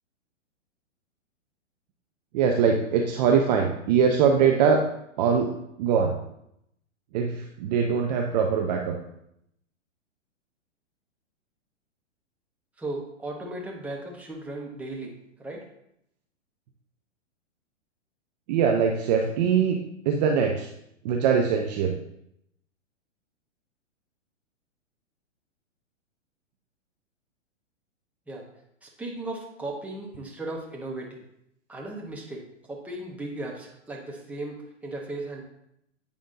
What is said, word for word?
Yes, like it's horrifying. Years of data all gone if they don't have proper backup. So automated backup should run daily, right? Yeah, like safety is the next, which are essential. Yeah. Speaking of copying instead of innovating, another mistake, copying big apps like the same interface and